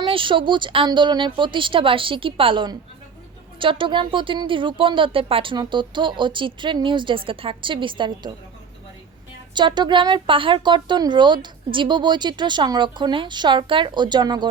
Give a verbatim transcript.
সবুজ আন্দোলনের প্রতিষ্ঠা বার্ষিকী পালন। চট্টগ্রাম প্রতিনিধি রূপন দত্তের পাঠানো তথ্য ও চিত্রের নিউজ ডেস্কে থাকছে বিস্তারিত। চট্টগ্রামের পাহাড় কর্তন রোধ, জীববৈচিত্র্য সংরক্ষণে সরকার ও জনগণ